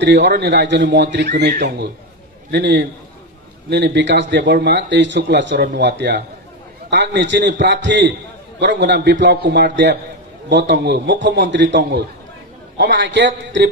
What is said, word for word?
Orang ni raja ni menteri kunai tunggu. Nini nini Bikas Deborma tei Sukla Soron Watia. Ang ni cini prathi orang guna Biplav Kumar Dev botonggu. Mukho menteri tunggu. Oma haket